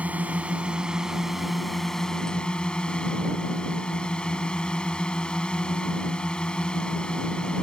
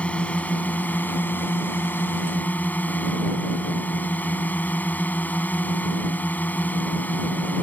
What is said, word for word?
(no speech)